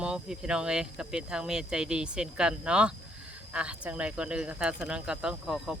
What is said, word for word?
มองพี่พี่น้องเองก็เป็นทางเมตใจดีเช่นกันเนาะอ่ะจังใดก่อนอื่นทางสนองก็ต้องขอขอบ